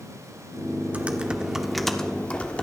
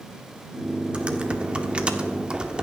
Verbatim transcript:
(no speech)